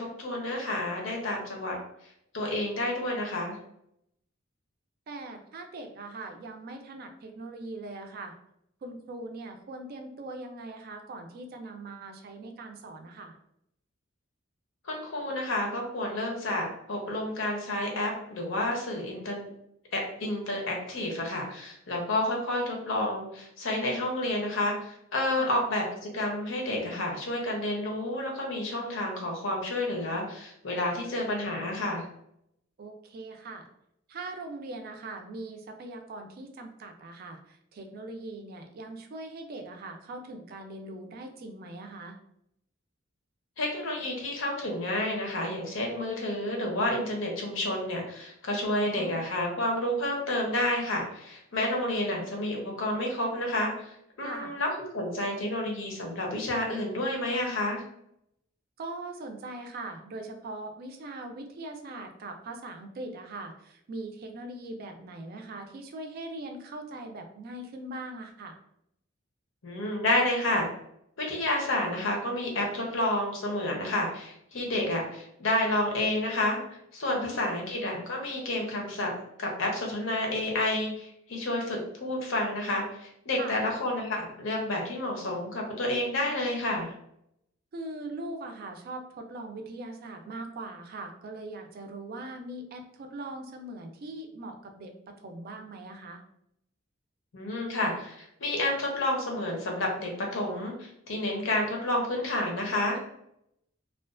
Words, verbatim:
ทบทวนเนื้อหาได้ตามจังหวะตัวเองได้ด้วยนะคะ แต่ถ้าเด็กอะค่ะยังไม่ถนัดเทคโนโลยีเลยอะค่ะคุณครูเนี่ยควรเตรียมตัวยังไงคะก่อนที่จะนำมาใช้ในการสอนนะคะคุณครูนะคะก็ควรเริ่มจากอบรมการใช้แอปหรือว่าสื่ออินเตอร์แอปอินเตอร์แอคทีฟอะค่ะแล้วก็ค่อยๆทดลองใช้ในห้องเรียนนะคะเอ่อออกแบบกิจกรรมให้เด็กอะค่ะช่วยกันเรียนรู้แล้วก็มีช่องทางขอความช่วยเหลือเวลาที่เจอปัญหาค่ะ โอเคค่ะถ้าโรงเรียนนะคะมีทรัพยากรที่จำกัดอะค่ะเทคโนโลยีเนี่ยยังช่วยให้เด็กอะค่ะเข้าถึงการเรียนรู้ได้จริงไหมอะคะเทคโนโลยีที่เข้าถึงง่ายนะคะอย่างเช่นมือถือหรือว่าอินเทอร์เน็ตชุมชนเนี่ยก็ช่วยเด็กอะค่ะความรู้เพิ่มเติมได้ค่ะแม้โรงเรียนอะจะมีอุปกรณ์ไม่ครบนะคะอืมค่ะแล้วคุณสนใจเทคโนโลยีสำหรับวิชาอื่นด้วยไหมอะคะ ก็สนใจค่ะโดยเฉพาะวิชาวิทยาศาสตร์กับภาษาอังกฤษอะค่ะมีเทคโนโลยีแบบไหนไหมคะที่ช่วยให้เรียนเข้าใจแบบง่ายขึ้นบ้างอะค่ะอืมได้เลยค่ะวิทยาศาสตร์นะคะก็มีแอปทดลองเสมือนนะคะที่เด็กอ่ะได้ลองเองนะคะส่วนภาษาอังกฤษอ่ะก็มีเกมคำศัพท์กับแอปสนทนา เอ ไอ ที่ช่วยฝึกพูดฟังนะคะเด็กแต่ละค่ะ คนนะคะเลือกแบบที่เหมาะสมกับตัวเองได้เลยค่ะ คือลูกอะค่ะชอบทดลองวิทยาศาสตร์มากกว่าค่ะก็เลยอยากจะรู้ว่ามีแอปทดลองเสมือนที่เหมาะกับเด็กประถมบ้างไหมอะคะอืมค่ะมีแอปทดลองเสมือนสำหรับเด็กประถมที่เน้นการทดลองพื้นฐานนะคะ